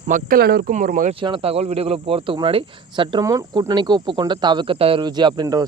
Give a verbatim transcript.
மக்கள் அனைவருக்கும் ஒரு மகிழ்ச்சியான தகவல். வீடியோக்குள்ள போகிறதுக்கு முன்னாடி சற்று முன் கூட்டணிக்கு ஒப்புக்கொண்ட தாவேகா தலைவர் விஜய் அப்படின்ற ஒரு